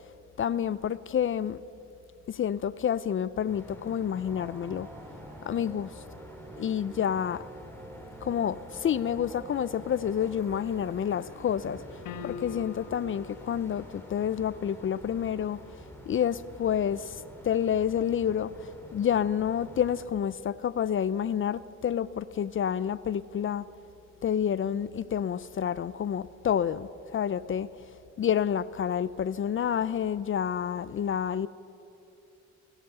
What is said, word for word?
También porque siento que así me permito como imaginármelo a mi gusto. Y ya como, sí, me gusta como ese proceso de yo imaginarme las cosas, porque siento también que cuando tú te ves la película primero y después te lees el libro, ya no tienes como esta capacidad de imaginártelo, porque ya en la película te dieron y te mostraron como todo, o sea, ya te dieron la cara del personaje, ya la